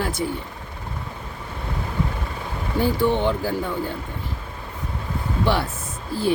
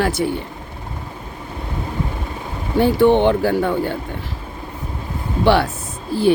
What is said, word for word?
चाहिए, नहीं तो और गंदा हो जाता है। बस ये